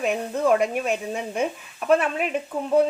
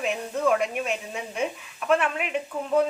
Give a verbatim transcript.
വെന്ത് ഉടഞ്ഞു വരുന്നുണ്ട്. അപ്പോൾ നമ്മൾ എടുക്കുമ്പോൾ